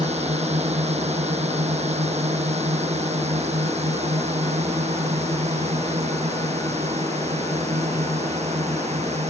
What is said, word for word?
(no speech)